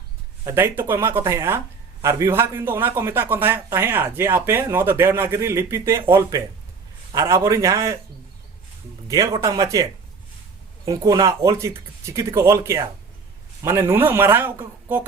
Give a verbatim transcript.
दायित्व को एमा को तहेआ और विभाग इन ओना को मेता को तहेआ जे आपे नो दो देवनागरी लिपिते ऑल पे और आबोरिन जहां गेल गोटा माचे उनको ना ऑल चिकित को ऑल किया माने नुना मारा को